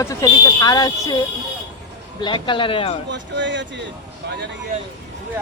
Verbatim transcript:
হচ্ছে সেদিকে থার আসছে ব্ল্যাক কালারের, আবার কষ্ট হয়ে গেছে বাজারে গিয়ে